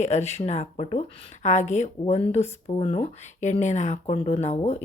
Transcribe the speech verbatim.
ಅರಿಶಿನ ಹಾಕ್ಬಿಟ್ಟು ಹಾಗೆ ಒಂದು ಸ್ಪೂನು ಎಣ್ಣೆನ ಹಾಕ್ಕೊಂಡು ನಾವು